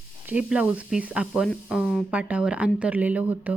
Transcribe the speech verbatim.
जे blouse piece आपण पाटावर अंतरलेलं होतं